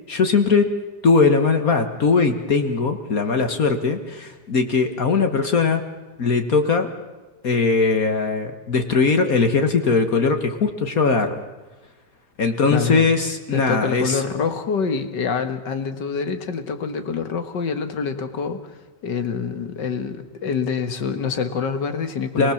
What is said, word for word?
Yo siempre tuve la mala, va, tuve y tengo la mala suerte de que a una persona le toca eh, destruir el ejército del color que justo yo agarro. Claro, Entonces, te toca nada, el color es rojo y eh, al, al de tu derecha le tocó el de color rojo y al otro le tocó el, el, el de su, no sé, el color verde, sino el color la